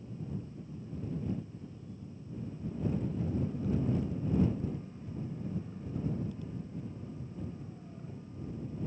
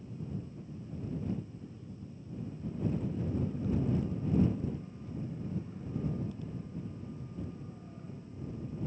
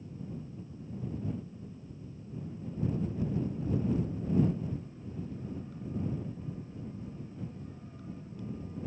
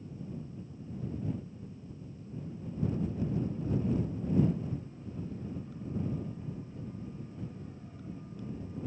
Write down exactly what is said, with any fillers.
(no speech)